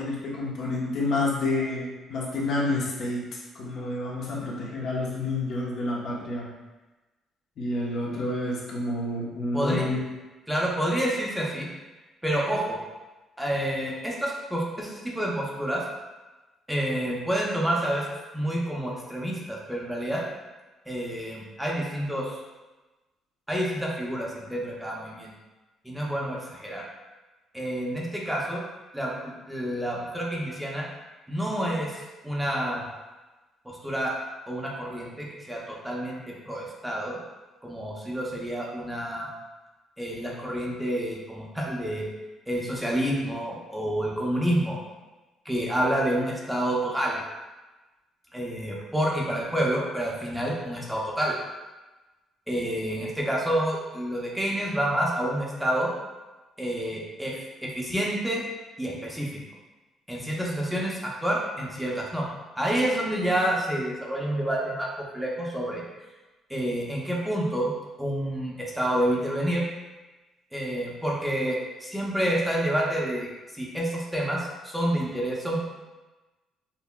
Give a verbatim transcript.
el componente más de, más de nanny state, como de vamos a proteger a los niños de la patria. Y el otro es como un... Podría, claro, podría decirse así, pero ojo, eh, estos, este tipo de posturas eh, pueden tomarse a veces muy como extremistas, pero en realidad eh, hay distintos, hay distintas figuras dentro de cada movimiento, y no es bueno exagerar. En este caso, la, la postura keynesiana no es una postura o una corriente que sea totalmente pro-Estado, como si lo sería una, eh, la corriente como tal de el socialismo o el comunismo, que habla de un Estado total, eh, por y para el pueblo, pero al final un Estado total. Eh, en este caso, lo de Keynes va más a un Estado eh, eficiente y específico. En ciertas situaciones actuar, en ciertas no. Ahí es donde ya se desarrolla un debate más complejo sobre eh, en qué punto un Estado debe intervenir, eh, porque siempre está el debate de si estos temas son de interés, son,